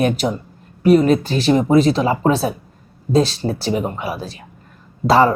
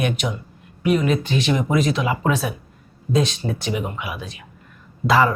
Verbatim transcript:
একজন প্রিয় নেত্রী হিসেবে পরিচিত লাভ করেছেন দেশ নেত্রী বেগম খালেদা জিয়া। ঢাল